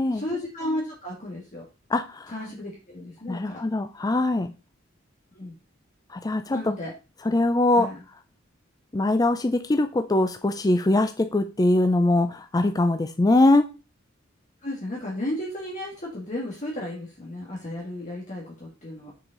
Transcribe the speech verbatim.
数時間はちょっと空くんですよ。あ。短縮できてるんですね、だから。なるほど、はい。うん。あ、じゃあちょっと、なのでそれをはい。前倒しできることを少し増やしてくっていうのもありかもですね。そうですね、だから前日にね、ちょっと全部しといたらいいんですよね、朝やるやりたいことっていうのは。